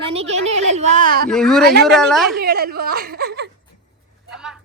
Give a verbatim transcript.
ನನಗೇನು ಹೇಳಲ್ವಾ? ಇವರೇ ಇವರಲ್ಲ ಹೇಳಲ್ವಾ?